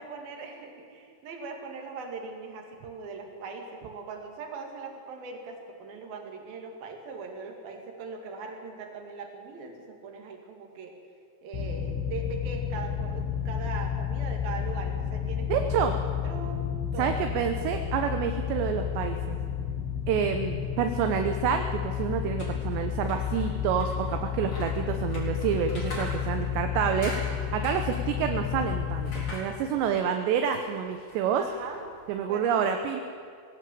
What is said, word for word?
Poner, no iba a poner los banderines así como de los países, como cuando, ¿sabes? Cuando hacen la Copa América, se te ponen los banderines de los países, bueno, de los países con lo que vas a representar también la comida, entonces pones ahí como que, eh, desde que es cada, cada comida de cada lugar, entonces tienes... De hecho, ¿sabes qué pensé? Ahora que me dijiste lo de los países, eh, personalizar, tipo si uno tiene que personalizar vasitos, o capaz que los platitos en donde sirve, que que sean descartables, acá los stickers no salen tanto. Si haces uno de bandera, como me dijiste vos, que me ocurrió ahora, pi,